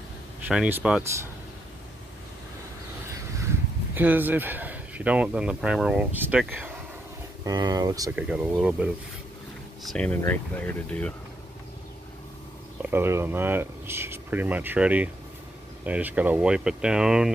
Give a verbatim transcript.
shiny spots. Because if, if you don't, then the primer won't stick. Uh, looks like I got a little bit of sanding right there to do. But other than that, she's pretty much ready. I just gotta wipe it down